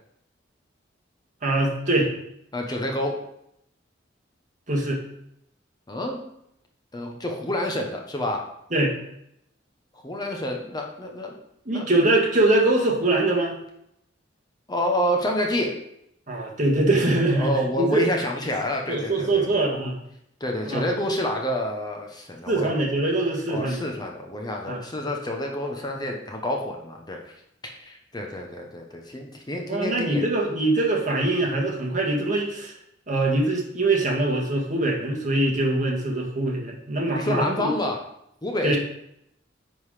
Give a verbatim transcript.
啊，对，啊，韭菜沟。不是，嗯嗯，就湖南省的是吧？对，湖南省那那那那你九寨九寨沟是湖南的吗？哦哦，张家界。啊，对对对哦，对，我我一下想不起来了。对对对对说说错了啊对对，九寨沟是哪个省的？我也四川的九寨沟是四哦，川的四川的，我想想，啊。四川九寨沟三线还搞混了嘛？对对对对对对，行，行，今哇，那你这天跟你个你这个反应还是很快，你怎么呃，你是因为想到我是湖北人，所以就问是不是湖北人？那马说南上就方吧，湖北。对